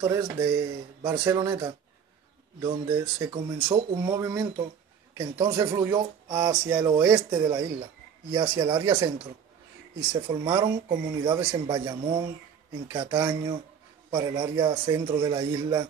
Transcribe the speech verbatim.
de Barceloneta, donde se comenzó un movimiento que entonces fluyó hacia el oeste de la isla y hacia el área centro, y se formaron comunidades en Bayamón, en Cataño, para el área centro de la isla,